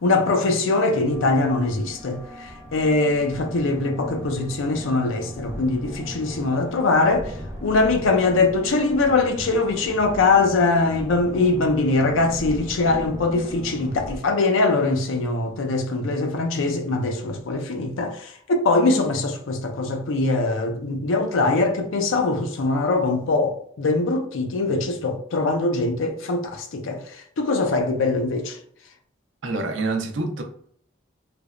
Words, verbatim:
una professione che in Italia non esiste. E infatti le, le poche posizioni sono all'estero, quindi è difficilissimo da trovare. Un'amica mi ha detto c'è libero al liceo vicino a casa, i, bambini, i bambini, i ragazzi liceali un po' difficili, dai, va bene, allora insegno tedesco, inglese, francese, ma adesso la scuola è finita. E poi mi sono messa su questa cosa qui eh, di Outlier, che pensavo fosse una roba un po' da imbruttiti, invece sto trovando gente fantastica. Tu cosa fai di bello invece? Allora, innanzitutto